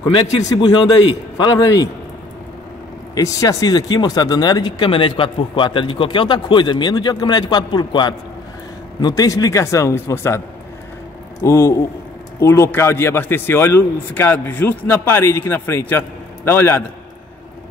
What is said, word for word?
Como é que tira esse bujão daí? Fala pra mim. Esse chassi aqui, moçada, não era de caminhonete quatro por quatro, era de qualquer outra coisa, menos de uma caminhonete quatro por quatro. Não tem explicação isso, moçada. O, o, o local de abastecer óleo ficar justo na parede aqui na frente, ó. Dá uma olhada.